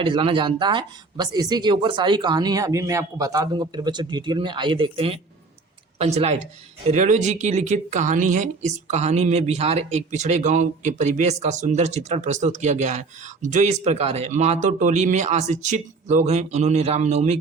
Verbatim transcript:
दिलाना जानता है। बस इसी के ऊपर सारी कहानी है, अभी मैं आपको बता दूंगा फिर बच्चों डिटेल में। आइए देखते हैं। पंचलाइट रेडियो जी की लिखित कहानी है। इस कहानी में बिहार एक पिछड़े गांव के परिवेश का सुंदर चित्रण प्रस्तुत किया गया है, जो इस प्रकार है। महतो टोली में अशिक्षित लोग हैं। उन्होंने रामनवमी